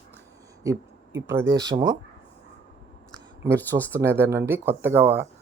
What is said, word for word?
ఈ ఈ ప్రదేశము మీరు చూస్తున్నదేనండి. కొత్తగా